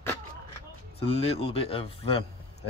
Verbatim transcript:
It's a little bit of um,